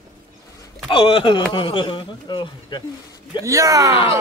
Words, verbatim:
Oh. Oh. Okay. Yeah.